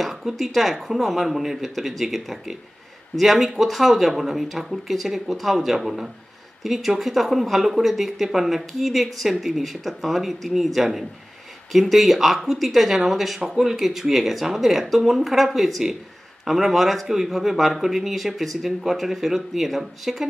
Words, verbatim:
আকুতিটা এখনো আমার মনের ভেতরে জেগে থাকে যে আমি কোথাও যাব না, আমি ঠাকুরকে ছেড়ে কোথাও যাব না। তিনি চোখে তখন ভালো করে দেখতে পান না, কি দেখছেন তিনি সেটা তাঁরই, তিনিই জানেন। কিন্তু এই আকুতিটা যেন আমাদের সকলকে ছুঁয়ে গেছে। আমাদের এত মন খারাপ হয়েছে, আমরা মহারাজকে ওইভাবে বার করে নিয়ে এসে প্রেসিডেন্ট কোয়ার্টারে ফেরত নিয়ে এলাম। সেখানে